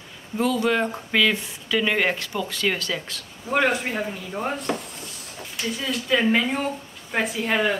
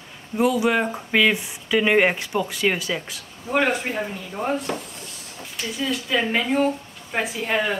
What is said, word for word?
will work with the new Xbox Series X. What else we have in here, guys? This is the manual. Basically how to